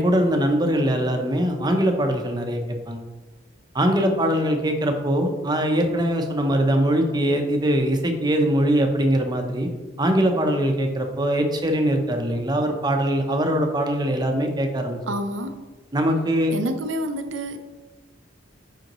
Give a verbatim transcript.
கூட இருந்த நண்பர்கள் எல்லாருமே ஆங்கில பாடல்கள் நெறைய கேட்பாங்க. ஆங்கில பாடல்கள் கேட்கிறப்போ, அ ஏற்கனவே சொன்ன மாரி தான் மொழிக்கு ஏ இது இசைக்கு ஏது மொழி அப்படிங்கிற மாதிரி, ஆங்கில பாடல்கள் கேட்கிறப்போ, எட் ஷீரின் இருக்காரு இல்லைங்களா? அவர் பாடல் அவரோட பாடல்கள் எல்லாருமே கேட்க ஆரம்பிச்சோம். ஆமா. நமக்கு எனக்குமே வந்துட்டு